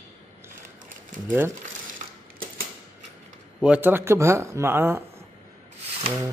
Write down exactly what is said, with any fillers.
زين، وتركبها مع